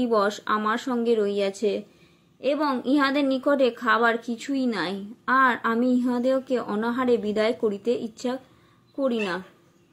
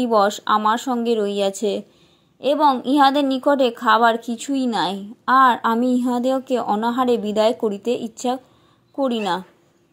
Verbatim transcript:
দিবস আমার সঙ্গে রইয়াছে এবং ইহাদের নিকটে খাবার কিছুই নাই, আর আমি ইহাদেরকে অনাহারে বিদায় করিতে ইচ্ছা করি না।